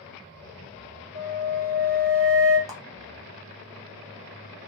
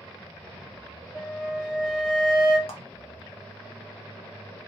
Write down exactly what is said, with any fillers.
(no speech)